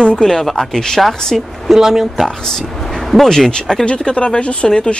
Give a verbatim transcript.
que leva a queixar-se e lamentar-se. Bom, gente, acredito que através do soneto